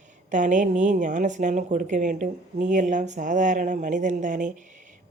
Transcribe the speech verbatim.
தானே நீ ஞானஸ்நானம் கொடுக்க வேண்டும். நீ எல்லாம் சாதாரண மனிதன்தானே.